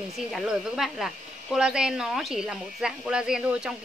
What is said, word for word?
Mình xin trả lời với các bạn là collagen nó chỉ là một dạng collagen thôi, trong